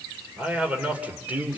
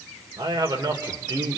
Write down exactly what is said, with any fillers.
I have enough to do